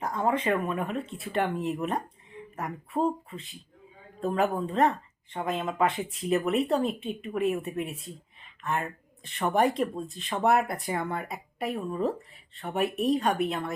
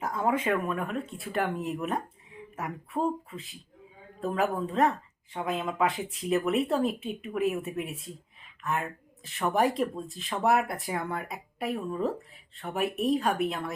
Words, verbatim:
তা আমারও সেরকম মনে হলো কিছুটা আমি এগোলাম, তা আমি খুব খুশি। তোমরা বন্ধুরা সবাই আমার পাশে ছিলে বলেই তো আমি একটু একটু করে এগোতে পেরেছি। আর সবাইকে বলছি, সবার কাছে আমার একটাই অনুরোধ, সবাই এইভাবেই আমাকে